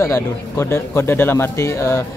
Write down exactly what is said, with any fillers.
Kode kode dalam arti uh,